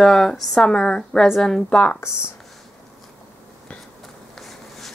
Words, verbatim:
the summer resin box.